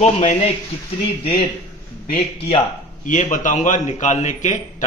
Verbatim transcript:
को मैंने कितनी देर बेक किया ये बताऊंगा निकालने के